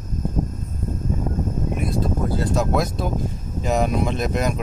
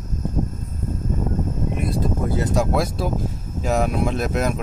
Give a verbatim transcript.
Listo, pues ya está puesto. Ya nomás le pegan con